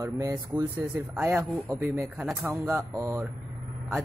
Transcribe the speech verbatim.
और मैं स्कूल से सिर्फ आया हूँ, अभी मैं खाना खाऊंगा और